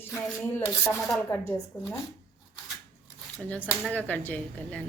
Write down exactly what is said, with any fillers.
నీళ్ళు టమాటాలు కట్ చేసుకుందాం. కొంచెం సన్నగా కట్ చేయి కళ్యాణి.